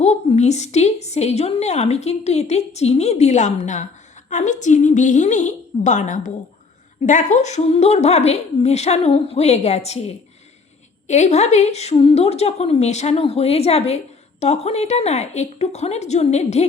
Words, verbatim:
খুব মিষ্টি, সেই জন্যে আমি কিন্তু এতে চিনি দিলাম না, আমি চিনিবিহীনই বানাবো। দেখো সুন্দরভাবে মেশানো হয়ে গেছে। এইভাবে সুন্দর যখন মেশানো হয়ে যাবে তখন এটা না একটুক্ষণের জন্যে ঢেকে